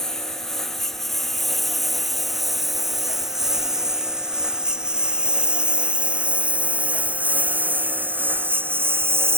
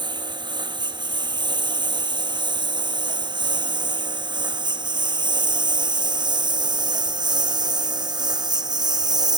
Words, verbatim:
(no speech)